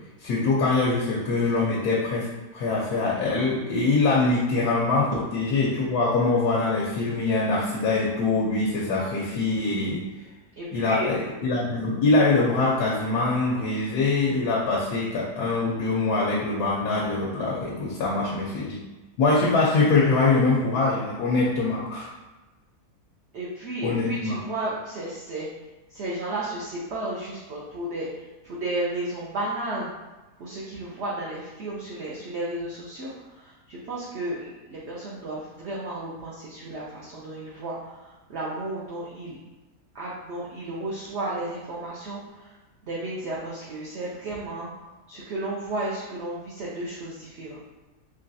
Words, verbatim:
Surtout quand il a vu ce que l'homme était prêt, prêt à faire à elle. Et il l'a littéralement protégée. Tu vois, comme on voit dans les films, il y a un accident et tout, lui se sacrifie. Et, et il, a, puis, il, a, il a eu le bras quasiment brisé. Il a passé un ou deux mois avec le bandage de l'autre. Et tout ça, moi je me suis dit. Moi je ne suis pas sûr que j'aurais le même courage, honnêtement. Et puis, et puis tu vois, c'est, c'est, ces gens-là se séparent juste pour, pour, des, pour des raisons banales. Pour ceux qui le voient dans les films, sur les, sur les réseaux sociaux, je pense que les personnes doivent vraiment repenser sur la façon dont ils voient l'amour, dont ils, dont ils reçoivent les informations des médias, parce que c'est vraiment ce que l'on voit et ce que l'on vit, c'est deux choses différentes.